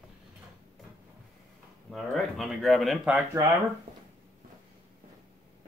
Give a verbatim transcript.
All right, let me grab an impact driver.